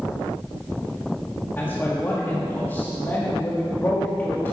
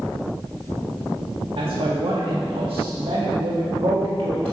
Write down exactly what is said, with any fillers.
As my one in of cement and then we broke into a